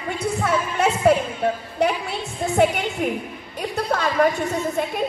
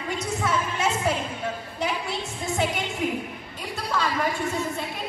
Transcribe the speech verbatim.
which is having less perimeter. That means the second field. If the farmer chooses the second